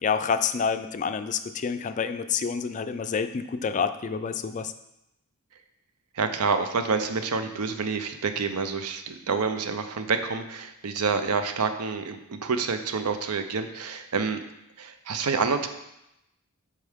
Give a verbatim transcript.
ja auch rational mit dem anderen diskutieren kann, weil Emotionen sind halt immer selten ein guter Ratgeber bei sowas. Ja klar, oftmals meinst du Menschen auch nicht böse, wenn die Feedback geben. Also ich darüber muss ich einfach von wegkommen, mit dieser ja, starken Im- Impulsreaktion darauf zu reagieren. Ähm, hast du vielleicht andere